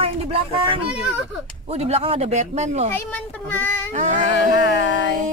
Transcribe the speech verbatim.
Yang di belakang. Oh, di belakang ada Batman loh. Hai teman-teman. Hai.